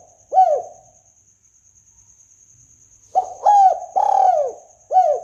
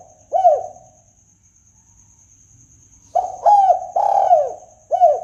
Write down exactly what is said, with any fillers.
(no speech)